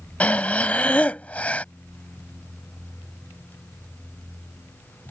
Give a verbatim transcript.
(no speech)